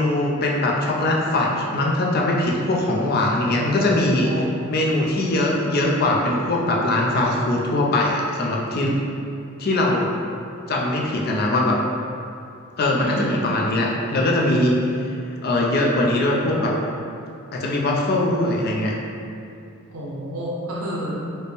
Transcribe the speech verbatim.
เป็นแบบช็อกโกแลตฟัดมั้งถ้าจะไม่ผิดพวกของหวานอย่างเงี้ยมันก็จะมีเมนูที่เยอะเยอะกว่าเป็นพวกแบบร้านฟาสต์ฟู้ดทั่วไปสำหรับที่ที่เราจำไม่ผิดนะว่าแบบเออมันน่าจะมีประมาณนี้แหละแล้วก็จะมีเออเยอะกว่านี้ด้วยพวกแบบอาจจะมีวัฟเฟิลด้วยอะไรเงี้ยโอ้ก็คือ